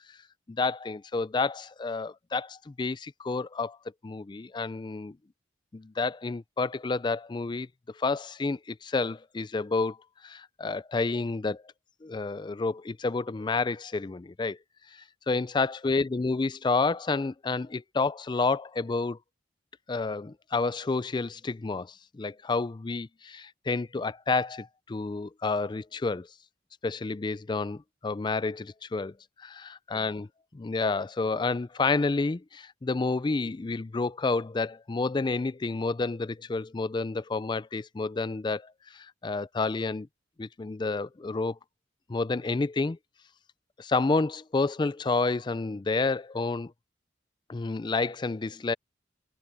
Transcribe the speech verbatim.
that thing. So that's uh, that's the basic core of that movie. And that in particular, that movie, the first scene itself is about uh, tying that uh, rope. It's about a marriage ceremony, right? So in such way the movie starts, and and it talks a lot about um, our social stigmas, like how we tend to attach it to our rituals, especially based on our marriage rituals. And yeah, so and finally the movie will broke out that more than anything, more than the rituals, more than the formalities, more than that uh, thali, and which mean the rope, more than anything, someone's personal choice and their own mm, likes and dislikes